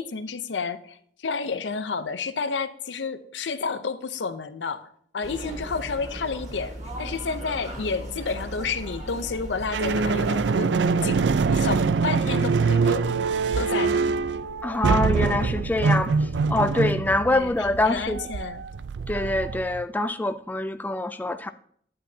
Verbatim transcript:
疫情之前，治安也是很好的，是大家其实睡觉都不锁门的。呃，疫情之后稍微差了一点，但是现在也基本上都是你东西如果落在进小门外面都都在。啊，原来是这样。哦，对，难怪不得当时。对对对，当时我朋友就跟我说他。